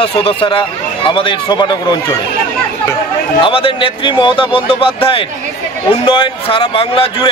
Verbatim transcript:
সদস্যরা আমাদের শোভানগর অঞ্চলে আমাদের নেত্রী মমতা বন্দ্যোপাধ্যায়ের উন্নয়ন সারা বাংলা জুড়ে